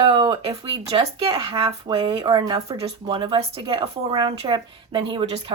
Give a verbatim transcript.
So if we just get halfway or enough for just one of us to get a full round trip, then he would just come